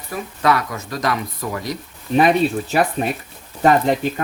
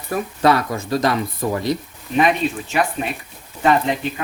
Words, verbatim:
Також додам солі, наріжу часник та для пікантності